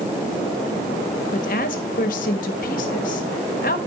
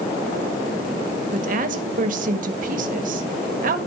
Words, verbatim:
But as it burst into pieces, out